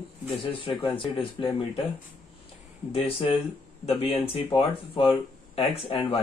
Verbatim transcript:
This is frequency display meter. This is the B N C ports for X and Y.